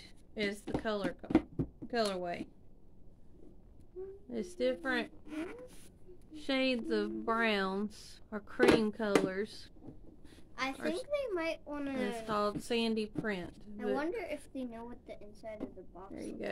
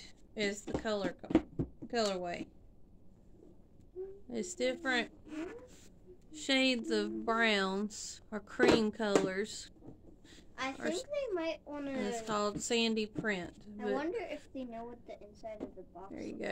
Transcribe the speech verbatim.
is the color colorway. It's different shades of browns or cream colors. I think they might want to. It's called Sandy Print. I wonder if they know what the inside of the box is. There you go.